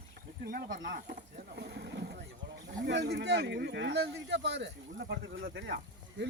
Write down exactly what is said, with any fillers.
மேல பாருண்ணா உள்ள இருந்துக்கிட்டே பாரு உள்ள படுத்துட்டு இருந்தா தெரியும்